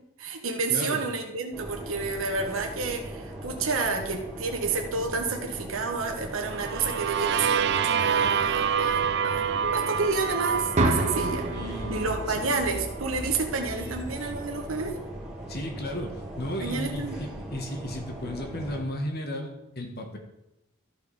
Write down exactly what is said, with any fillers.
Invención, Claro. un invento, porque de, de verdad que, pucha, que tiene que ser todo tan sacrificado eh, para una cosa que debiera ser mucho más, más cotidiana, más, más sencilla. Y los pañales, ¿tú le dices pañales también a los de los bebés? Sí, claro, ¿no? Y, Pañales y- también. y- y si, y si te pones a pensar más general, el papel.